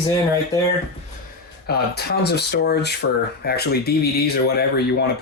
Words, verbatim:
in right there. Uh, tons of storage for actually D V Ds or whatever you want to